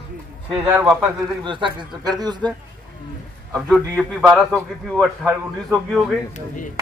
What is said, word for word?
छह हजार वापस लेने की व्यवस्था कर दी उसने। अब जो डीएपी बारह सौ की थी वो अट्ठारह उन्नीस सौ की हो गई।